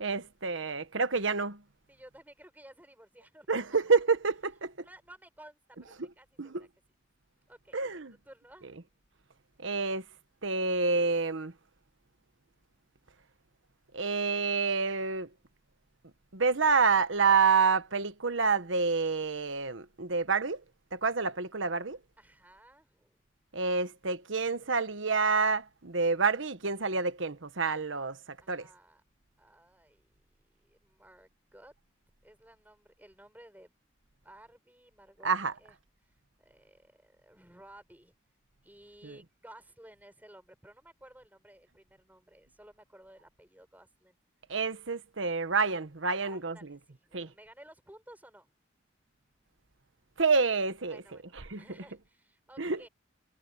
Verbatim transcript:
Este, creo que ya no. Sí, yo también creo que ya se divorciaron. no, no me consta, pero estoy casi segura que sí. Ok, tu turno. Okay. Este... Eh, ¿Ves la, la película de, de Barbie? ¿Te acuerdas de la película de Barbie? Ajá. Este, ¿quién salía de Barbie y quién salía de Ken? O sea, los actores. Ah, ay, Margot es la nombre, el nombre de Barbie, Margot. Ajá. Eh, eh, Robbie. Y sí. Gosling es el hombre, pero no me acuerdo el nombre, el primer nombre, solo me acuerdo del apellido Gosling. Es este Ryan, Ryan Gosling, sí. sí. ¿Me gané los puntos o no? Sí, sí, bueno, sí. Bueno. Ok,